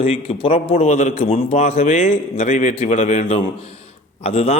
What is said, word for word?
தொழுகைக்கு புறப்படுவதற்கு முன்பாகவே நிறைவேற்றிவிட வேண்டும். அதுதான்